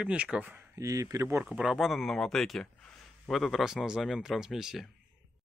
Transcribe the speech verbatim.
Рыбничков и переборка барабана на Новотеке. В этот раз у нас замена трансмиссии.